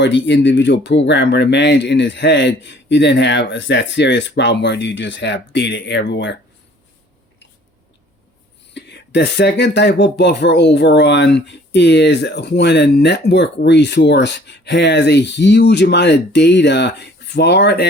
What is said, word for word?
or the individual programmer to manage in his head, you then have that serious problem where you just have data everywhere. The second type of buffer overrun is when a network resource has a huge amount of data far